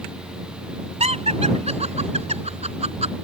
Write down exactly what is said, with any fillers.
(no speech)